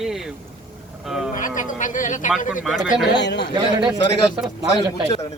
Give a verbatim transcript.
ಮಾಡ್ಕೊಂಡು ಮಾಡ್ಬೇಕು.